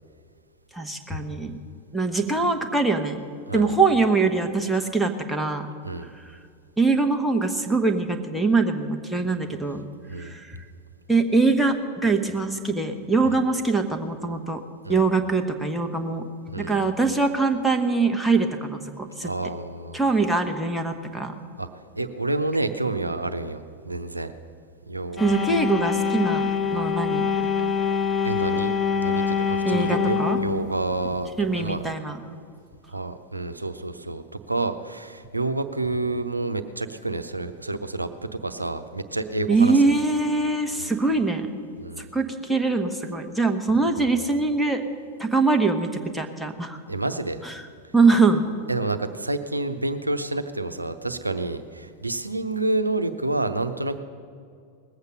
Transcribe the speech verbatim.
確かに。まあ、時間はかかるよね。でも本読むより私は好きだったから、うん。英語の本がすごく苦手で、今でもまあ嫌いなんだけど、うん。で、映画が一番好きで、洋画も好きだったの、もともと。洋楽とか洋画も。だから私は簡単に入れたかな、そこ、すって。あ興味がある分野だったから。あ。あ、え、俺もね、興味はあるんよ。全然。洋え、じゃあ、敬語が好きなのは何？え、何どういうこと？え、普通映画とかに洋、洋画趣味みが、たいな。か、うん、そうそうそう。とか、洋楽もめっちゃ聞くね。それ、それこそラップとかさ、めっちゃ英語話すんよ。えー、すごいね。うん。そこ聞き入れるのすごい。じゃあ、もうそのうちリスニング高まるよ、めちゃくちゃ。じゃあ。え、マジで？うん。え、でもなんか最近勉強してなくてもさ、確かにリスニング能力はなんとなく